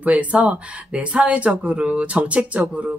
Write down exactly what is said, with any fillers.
정부에서 네, 사회적으로 정책적으로